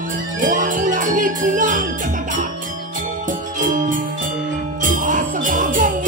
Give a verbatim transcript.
Orang langit bilang katakan asa gagang